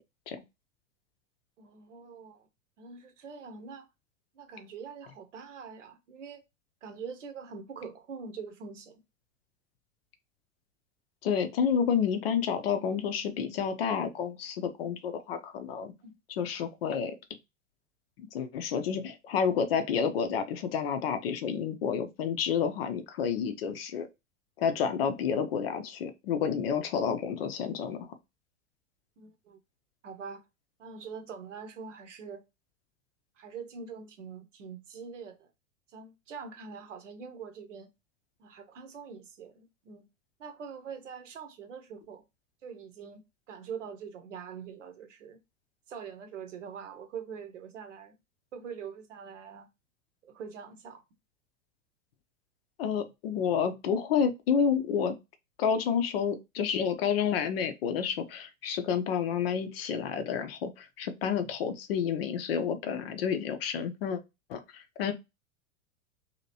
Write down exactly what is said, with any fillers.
这哦，原来是这样，那那感觉压力好大呀，因为感觉这个很不可控，这个风险。对，但是如果你一般找到工作是比较大公司的工作的话，可能就是会怎么说？就是他如果在别的国家，比如说加拿大，比如说英国有分支的话，你可以就是再转到别的国家去。如果你没有抽到工作签证的话，嗯，好吧，但我觉得总的来说还是还是竞争挺挺激烈的。像这样看来，好像英国这边啊还宽松一些。嗯，那会不会在上学的时候就已经感受到这种压力了？就是校园的时候觉得哇，我会不会留下来？会不会留不下来啊？会这样想。呃，我不会，因为我高中时候就是我高中来美国的时候是跟爸爸妈妈一起来的，然后是办的投资移民，所以我本来就已经有身份了。但